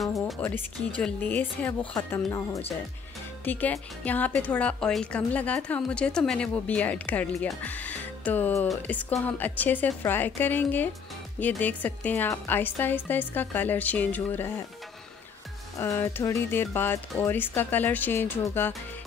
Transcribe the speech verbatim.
हो और इसकी जो लेस है वो ख़त्म ना हो जाए। ठीक है, यहाँ पे थोड़ा ऑयल कम लगा था मुझे तो मैंने वो भी ऐड कर लिया। तो इसको हम अच्छे से फ्राई करेंगे। ये देख सकते हैं आप, आहिस्ता आहिस्ता इसका कलर चेंज हो रहा है। थोड़ी देर बाद और इसका कलर चेंज होगा।